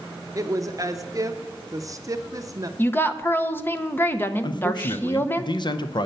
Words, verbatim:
It was as if the stiffness... You got Pearl's name engraved on it, Dark Shield Man? These enterprises